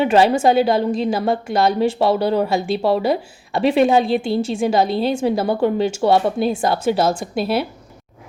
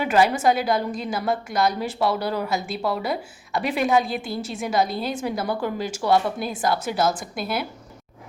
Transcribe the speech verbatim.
Dry मसाले डालूंगी, नमक, लाल मिर्च पाउडर और हल्दी पाउडर। अभी फ़िलहाल ये तीन चीज़ें डाली हैं। इसमें नमक और मिर्च को आप अपने हिसाब से डाल सकते हैं।